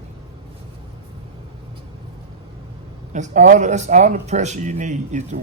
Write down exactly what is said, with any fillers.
That's all. That's all the pressure you need is to